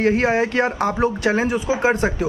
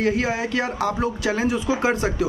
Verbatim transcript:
यही आया कि यार आप लोग चैलेंज उसको कर सकते हो।